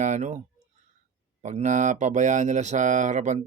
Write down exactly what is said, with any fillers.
ano, pag napabayaan nila sa harapan